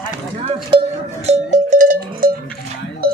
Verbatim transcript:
Dạ.